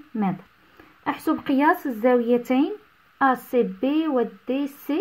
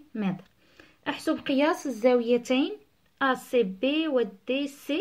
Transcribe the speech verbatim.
متر. احسب قياس الزاويتين A C B و D C